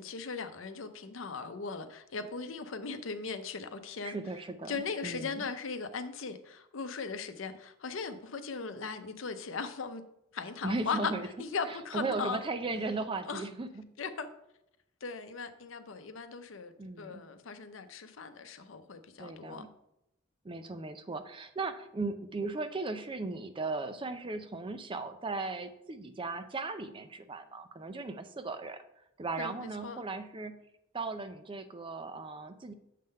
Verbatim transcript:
其实两个人就平躺而卧了，也不一定会面对面去聊天。是的是的，就那个时间嗯。段是一个安静入睡的时间，好像也不会进入“来，你坐起来，我们谈一谈没错话”，没错，应该不不会有什么可能。太认真的话题。这样对，一般应该不，一般都是，嗯。呃，发生在吃饭的时候会比较对的，多。没错没错。那你比如说这个是你的算是从小在自己家家里面吃饭吗？可能就你们四个人，对吧？对，然后呢，后没错。来是到了你这个，呃，自己